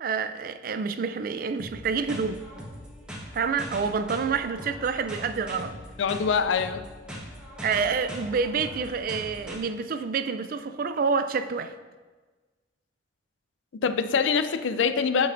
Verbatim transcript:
آه مش مح... يعني مش محتاجين هدوم، فاهمه؟ هو بنطلون واحد وتيشيرت واحد ويؤدي الغرض. يقعدوا بقى ايوه آه بيت بيلبسوه في البيت، يلبسوه في الخروج، وهو تيشيرت واحد. طب بتسالي نفسك ازاي تاني بقى